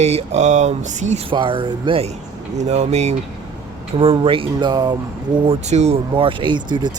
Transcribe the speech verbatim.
a um, ceasefire in May. You know what I mean? Commemorating um, World War Two on March eighth through the